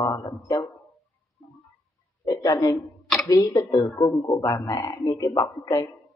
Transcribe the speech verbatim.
làm châu. Thế cho nên ví cái tử cung của bà mẹ như cái bọng cây,